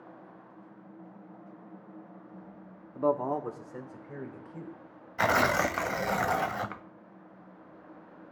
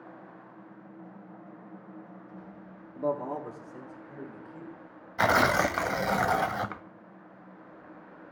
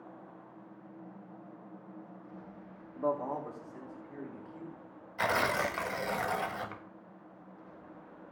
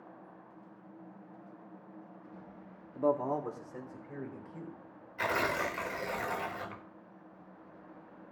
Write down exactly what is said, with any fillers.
Above all was a sense of hearing a cue.